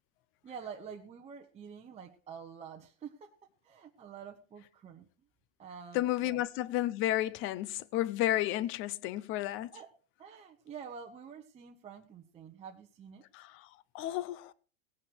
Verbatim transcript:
Yeah, like like we were eating like a lot, a lot of popcorn, The and movie well, must have been very tense or very interesting for that. yeah, well, we were seeing Frankenstein. Have you seen it? Oh,